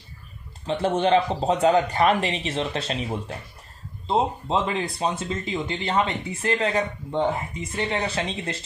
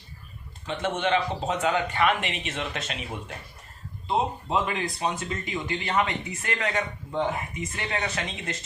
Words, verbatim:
मतलब उधर आपको बहुत ज़्यादा ध्यान देने की ज़रूरत है, शनि बोलते हैं। तो बहुत बड़ी रिस्पॉन्सिबिलिटी होती है। तो यहाँ पे तीसरे पे अगर तीसरे पे अगर शनि की दृष्टि